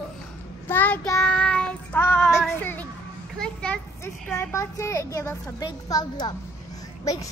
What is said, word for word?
Bye guys. Bye. Make sure to click that subscribe button and give us a big thumbs up. Make sure